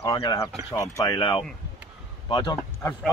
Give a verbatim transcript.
I'm going to have to try and bail out. Mm. But I don't. I've,